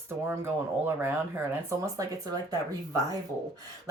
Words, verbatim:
storm going all around her, and it's almost like it's like that revival.